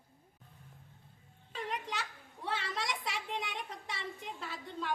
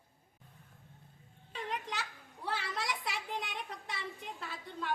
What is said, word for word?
व आम्हाला साथ देणारे फक्त आमचे बहादूर